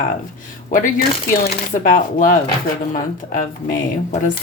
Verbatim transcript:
What are your feelings about love for the month of May? What does